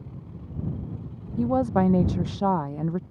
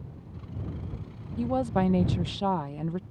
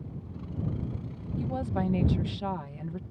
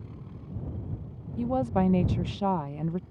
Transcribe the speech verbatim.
He was by nature shy and